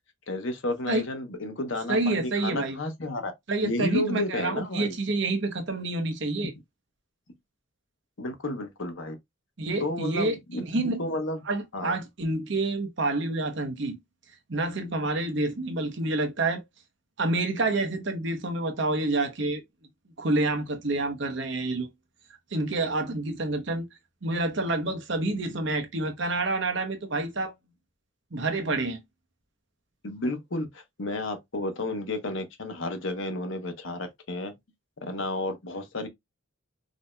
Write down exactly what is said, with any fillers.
Terrace सही organisation इनको सही है, दाना-पानी सही है खाना भाई। कहाँ से आ रहा है? सही है, यही तभी तो लोग मैं दे कह रहे रहा हैं हूँ ना कि ये भाई। चीज़ें यहीं पे खत्म नहीं होनी चाहिए। बिल्कुल, बिल्कुल भाई। ये तो ये मतलब इन्हीं न इनको मतलब आज हाँ, आज इनके पाले हुए आतंकी ना सिर्फ़ हमारे देश में बल्कि मुझे लगता है अमेरिका जैसे तक देशों में बताओ ये जाके खुलेआम कत्लेआम कर रहे हैं ये लोग। इनके आतंकी संगठन मुझे लगता है लगभग सभी देशों में एक्टिव है। कनाडा-वनाडा में तो भाई साहब भरे पड़े हैं। बिल्कुल, मैं आपको बताऊँ इनके कनेक्शन हर जगह इन्होंने बचा रखे हैं, है ना? और बहुत सारी